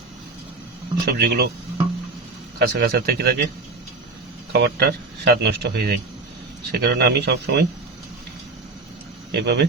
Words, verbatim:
সবজিগুলো কাঁচা কাঁচা থেকে থাকে, খাবারটার স্বাদ নষ্ট হয়ে যায়। সে কারণে আমি সবসময় এভাবে